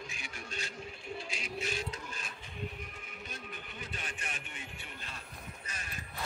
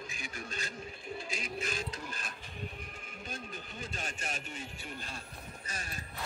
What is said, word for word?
थी दुल्हन एक था दूल्हा, बंद हो जा जादुई चूल्हा।